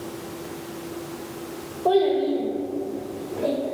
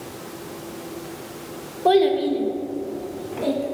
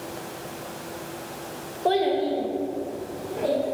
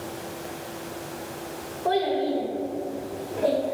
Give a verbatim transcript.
Hola, mira.